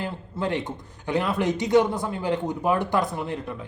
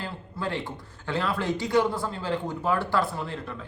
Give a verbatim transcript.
വരേക്കും അല്ലെങ്കിൽ ആ ഫ്ലൈറ്റിൽ കയറുന്ന സമയം വരേക്കും ഒരുപാട് തടസ്സങ്ങൾ നേരിട്ടുണ്ടായി.